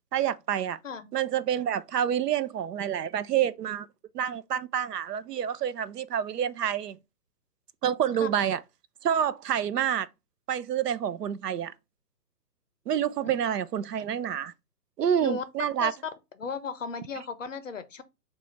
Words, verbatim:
ถ้าอยากไปอะ ค่ะ มันจะเป็นแบบ พาวิเลียน ของหลาย ๆ ประเทศมานั่งตั้ง ๆ อะ แล้วพี่ก็เคยทำที่ พาวิเลียน ไทย แล้วคนดูค่ะ ไบอะชอบไทยมาก ไปซื้อแต่ของคนไทยอะ ไม่รู้เขาเป็นอะไรกับคนไทยนักหนา อืม หนูว่า เขนา่ารัก ก็ชอบ เพราะว่าพอเขามาเที่ยวเขาก็น่าจะแบบชอบ